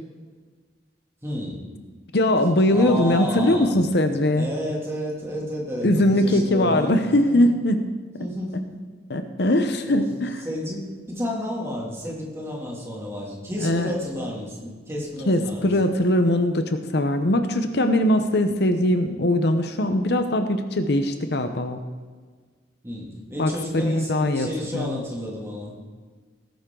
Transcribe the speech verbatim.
Ya bayılıyordum ya, hatırlıyor musun Sedri? Üzümlü keki vardı. Evet. Casper'ı hatırlarım, onu da çok severdim. Bak çocukken benim aslında en sevdiğim oydu ama şu an biraz daha büyüdükçe değişti galiba. o. Bugs Bunny'yi daha iyi hatırlıyorum.